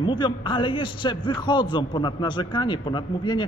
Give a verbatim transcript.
Mówią, ale jeszcze wychodzą ponad narzekanie, ponad mówienie,